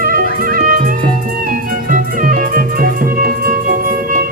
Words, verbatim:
(no speech)